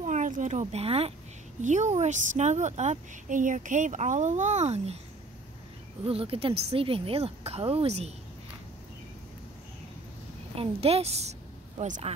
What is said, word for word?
Our little bat, you were snuggled up in your cave all along. Ooh, look at them sleeping. They look cozy. And this was I.